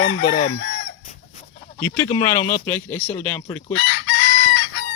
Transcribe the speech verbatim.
Um, but um, you pick them right on up, they, they settle down pretty quick.